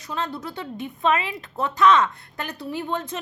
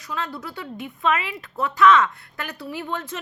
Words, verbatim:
সোনা দুটো তো ডিফারেন্ট কথা। তাহলে তুমি বলছো